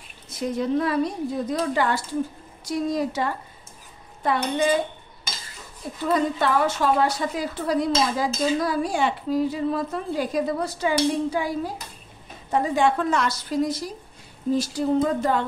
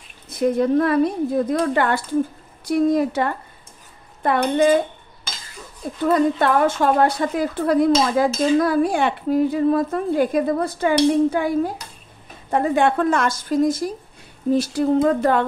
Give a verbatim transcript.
সেই জন্য আমি যদিও ডাস্ট চিনি এটা, তাহলে একটুখানি তাও সবার সাথে একটুখানি মজার জন্য আমি এক মিনিটের মতন রেখে দেবো স্ট্যান্ডিং টাইমে। তাহলে দেখো লাস্ট ফিনিশিং মিষ্টি কুমড়োর